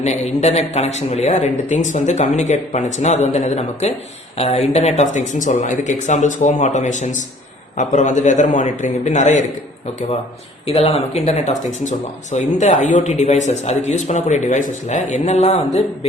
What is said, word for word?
Internet connection வழியா ரெண்டு things வந்து கம்யூனிகேட் பண்ணுச்சுன்னா அது வந்து என்னது நமக்கு இன்டர்நெட் ஆஃப் திங்ஸ்னு சொல்லலாம். இதுக்கு எக்ஸாம்பிள்ஸ் ஹோம் ஆட்டோமேஷன்ஸ், அப்புறம் வந்து வெதர் மானிட்டரிங், இப்படி நிறைய இருக்கு. ஓகேவா, இதெல்லாம் நமக்கு இன்டர்நெட் ஆஃப் திங்ஸ்னு சொல்லலாம். ஸோ இந்த ஐஓடி டிவைசஸ், அதுக்கு யூஸ் பண்ணக்கூடிய டிவைசஸ்ல என்னெல்லாம் வந்து